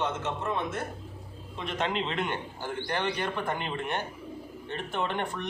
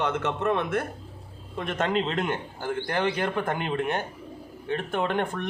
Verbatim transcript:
அதுக்கப்புறம் வந்து கொஞ்சம் தண்ணி விடுங்க, அதுக்கு தேவைக்கேற்ப தண்ணி விடுங்க. எடுத்த உடனே ஃபுல்லாக